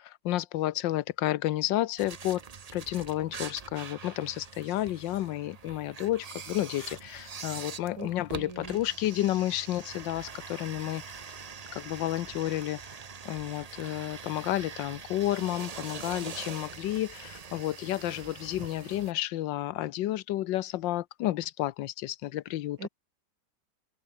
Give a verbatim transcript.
У нас была целая такая организация в городе, ну, волонтерская. Вот мы там состояли, я, мои, моя дочь, как бы, ну, дети. А, Вот мы, у меня были подружки единомышленницы, да, с которыми мы как бы волонтерили, вот, э, помогали там кормом, помогали чем могли. Вот, я даже вот в зимнее время шила одежду для собак, ну, бесплатно, естественно, для приюта.